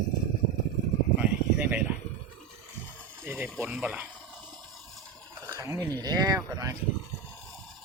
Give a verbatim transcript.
ไม่ได้ไหนล่ะได้ได้ผลบ่ล่ะขังไม่หนีแล้วกันไหม